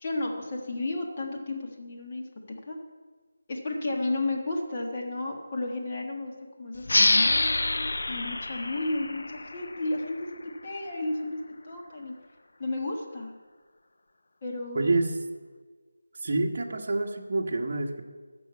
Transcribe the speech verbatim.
Yo no, o sea, si yo llevo tanto tiempo sin ir a una discoteca, es porque a mí no me gusta, o sea, no, por lo general no me gusta como esos ambientes y mucha bulla y mucha gente y la gente se te pega y los hombres te tocan y no me gusta, pero Oye, es- ¿sí te ha pasado así como que en una discoteca?